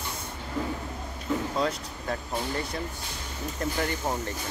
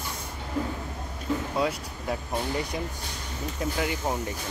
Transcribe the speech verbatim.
first that foundations in temporary foundation.